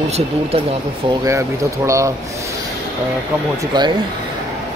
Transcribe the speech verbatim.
दूर से दूर तक यहाँ पे फॉग है। अभी तो थोड़ा आ, कम हो चुका है।